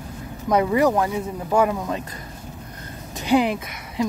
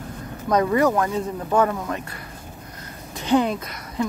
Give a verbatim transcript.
My real one is in the bottom of my tank.